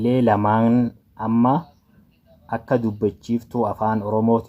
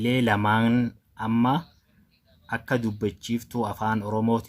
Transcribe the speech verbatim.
Lee lamaan amma akka dubbachiiftuu afaan Oromooti.